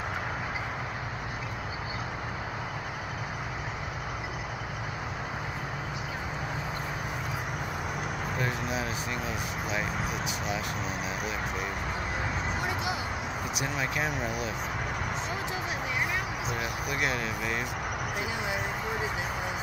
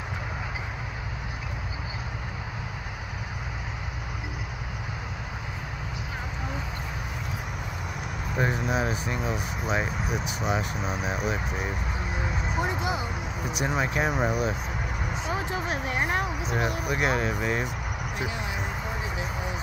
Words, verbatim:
There's not a single light that's flashing on that. Look, babe. Where'd it go? It's in my camera, look. Oh, it's over there now? Yeah, look at it, babe. I know, I recorded it.